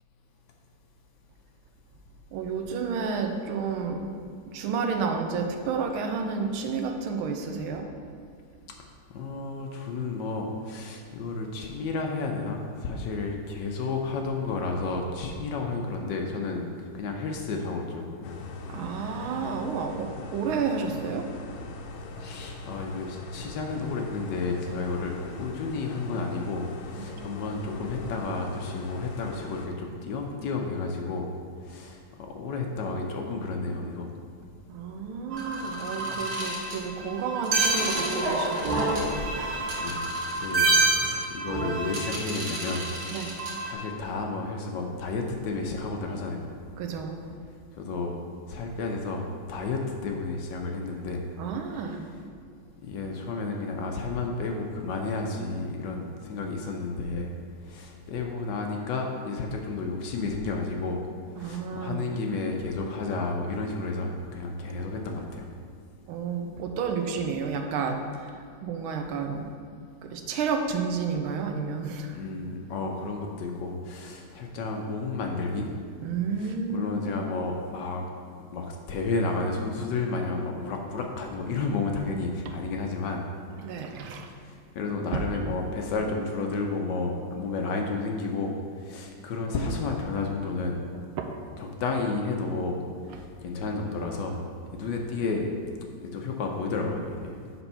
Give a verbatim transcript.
어, 요즘에 좀 주말이나 언제 특별하게 하는 취미 같은 거 있으세요? 어, 저는 뭐 이거를 취미라 해야 되나? 사실 계속 하던 거라서 취미라고 하긴 그런데 저는 그냥 헬스 하고 있죠. 아, 우와, 어, 오래 하셨어요? 어, 이거 시- 시작은 오래했는데 제가 이거를 꾸준히 한 건 아니고 한번 조금 했다가 또 쉬고 했다가 쉬고 이렇게 좀 띄엄띄엄 해가지고 어, 오래 했다가 하기 조금 그렇네요 이거. 아, 어, 그래도 되게 건강한 취미를 갖고 계시고. 그 이거를 왜 시작했냐면 네, 사실 다 뭐 헬스 뭐 다이어트 때문에 시작하고들 하잖아요. 그죠. 저도 살 빼야 돼서 다이어트 때문에 시작을 했는데 아, 이게 처음에는 그냥 아 살만 빼고 그만해야지 이런 생각이 있었는데 빼고 나니까 이제 살짝 좀 더 욕심이 생겨가지고 아, 하는 김에 계속 하자 뭐 이런 식으로 해서 그냥 계속 했던 것 같아요. 어, 어떤 욕심이에요? 약간, 뭔가 약간, 그 체력 증진인가요? 아니면? 음, 어 그런 것도 있고 살짝 몸 만들기. 물론 음, 제가 뭐 막 막 대회 나가는 선수들 마냥 막 우락부락한 뭐 이런 몸은 당연히 아니긴 하지만 네. 그래도 나름의 뭐 뱃살 좀 줄어들고 뭐 몸에 라인 좀 생기고 그런 사소한 변화 정도는 적당히 해도 괜찮은 정도라서 눈에 띄게 좀 효과가 보이더라고요.